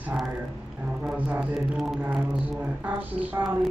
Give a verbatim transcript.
tired. And my brother's out there doing God knows what. Cops just finally